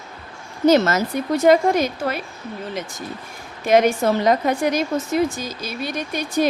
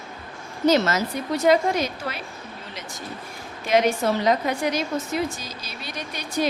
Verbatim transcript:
ને માનસી પૂજા કરે તોય પુણ્ય નથી। ત્યારે સોમલા ખાચરે પૂછ્યું, જે એવી રીતે જે